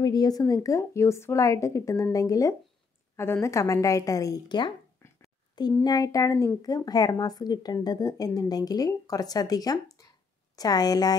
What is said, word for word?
Videos നിങ്ങൾക്ക് useful ആയിട്ട് കിട്ടുന്നുണ്ടെങ്കിൽ അതൊന്ന് കമൻ്റ് ആയിട്ട് അറിയിക്കുക. തിന്നായിട്ടാണ് നിങ്ങൾക്ക് ഹെയർ മാസ്ക് കിട്ടേണ്ടത് എന്നുണ്ടെങ്കിൽ കുറച്ചധികം ചായല